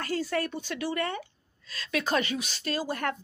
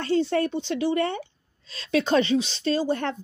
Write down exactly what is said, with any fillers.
He's able to do that? Because you still will have